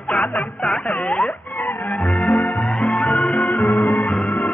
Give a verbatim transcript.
लगता है।